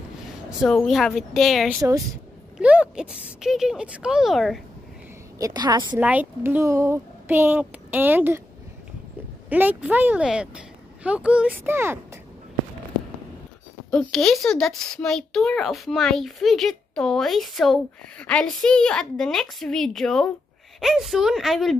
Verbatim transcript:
So we have it there. So look, it's changing its color. It has light blue, pink, and like violet. How cool is that? Okay, so that's my tour of my fidget toys. So I'll see you at the next video. And soon I will